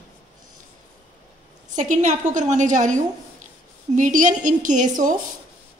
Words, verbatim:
second मैं आपको करवाने जा रही हूँ मीडियन इन केस ऑफ